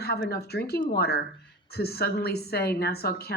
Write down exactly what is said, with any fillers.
have enough drinking water to suddenly say Nassau County